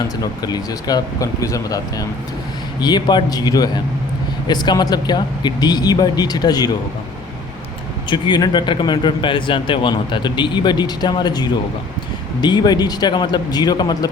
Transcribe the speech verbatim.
से नोट कर लीजिए, उसका कंक्लूजन बताते हैं हम। ये पार्ट जीरो है, इसका मतलब क्या कि D E by D theta zero होगा, चूँकि यूनिट वेक्टर का मैग्नीट्यूड हम पहले से जानते हैं वन होता है, तो D E by D theta हमारा जीरो होगा। डी बाई डी थीटा का मतलब जीरो का मतलब